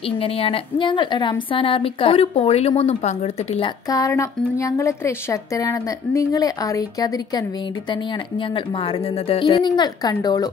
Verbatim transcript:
ഇങ്ങനെയാണ് ഞങ്ങൾ റംസാൻ ആർമിക്കാർ ഒരു പോളിലും ഒന്നും പങ്കെടുത്തിട്ടില്ല. കാരണം ഞങ്ങൾ എത്ര ശക്തരാണെന്ന് നിങ്ങളെ അറിയിക്കാതിരിക്കാൻ വേണ്ടി തന്നെയാണ് ഞങ്ങൾ മാറി നിന്നത്. ഇനി നിങ്ങൾ കണ്ടോളൂ.